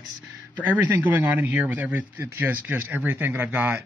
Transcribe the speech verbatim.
for everything going on in here with every just just everything that I've got